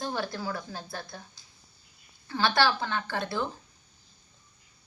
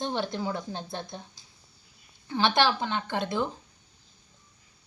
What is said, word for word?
तर वरती मोडकण्यात जातं. आता आपण आकार देऊ.